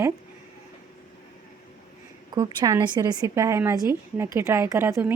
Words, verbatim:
खूप छान अशी रेसिपी आहे माझी, नक्की ट्राय करा तुम्ही.